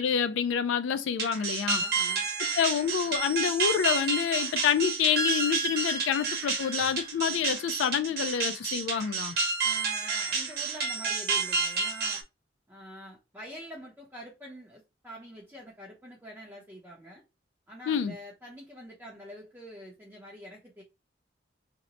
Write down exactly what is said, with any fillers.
அப்படிங்கிற மாதிரிலாம் செய்வாங்க இல்லையா? இப்ப உங்க ஊ அந்த ஊர்ல வந்து இப்ப தண்ணி தேங்கி நின்னு திரும்பி அது கிணத்துக்குள்ள போகுதுல, அதுக்கு மாதிரி ஏதாச்சும் சடங்குகள் ஏதாச்சும் செய்வாங்களா? ஆ எங்க ஊர்ல அந்த மாரி எதுவும் இல்லைங்க. ஏன்னா, ஆ வயல்ல மட்டும் கருப்பன் சாமி வச்சு அந்த கருப்பனுக்கு வேணா எல்லாம் செய்வாங்க. ஆனா, அந்த ம். தண்ணிக்கு வந்துட்டு அந்த அளவுக்கு செஞ்ச மாரி எனக்கு தெரி